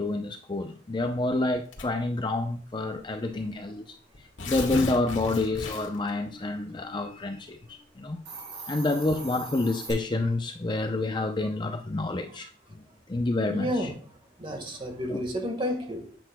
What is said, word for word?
do in the school. They are more like training ground for everything else. They build our bodies, our minds, and uh, our friendships. You know, and that was wonderful discussions where we have gained a lot of knowledge. Thank you very much. Yeah, that's uh, beautifully said, and thank you.